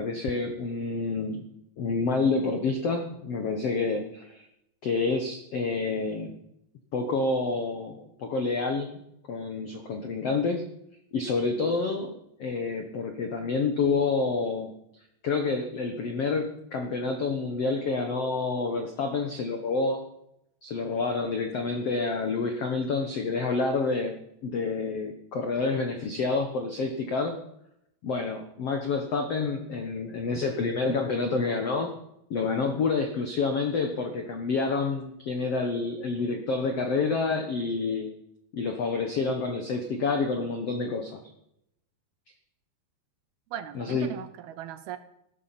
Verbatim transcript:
parece un, un mal deportista, me parece que, que es eh, poco, poco leal con sus contrincantes y sobre todo eh, porque también tuvo, creo que el primer campeonato mundial que ganó Verstappen se lo robó, se lo robaron directamente a Lewis Hamilton. Si querés hablar de, de corredores beneficiados por el safety car, bueno, Max Verstappen en, en ese primer campeonato que ganó, lo ganó pura y exclusivamente porque cambiaron quién era el, el director de carrera y, y lo favorecieron con el safety car y con un montón de cosas. Bueno, No sé también si... tenemos que reconocer